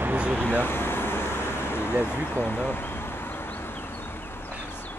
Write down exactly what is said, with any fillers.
Missouri là. Et la vue qu'on a,